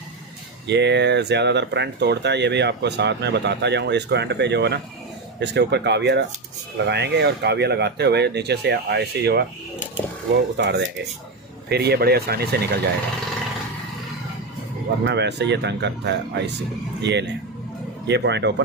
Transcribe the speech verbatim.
ये ज़्यादातर प्रिंट तोड़ता है, ये भी आपको साथ में बताता जाऊँ। इसको एंड पे जो है ना इसके ऊपर काविया लगाएंगे और काविया लगाते हुए नीचे से आईसी जो है वो उतार देंगे, फिर ये बड़े आसानी से निकल जाएगा, वरना वैसे ये तंग करता है आईसी। ये लें, ये पॉइंट ओपन